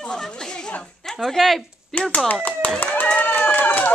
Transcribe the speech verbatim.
Okay, beautiful.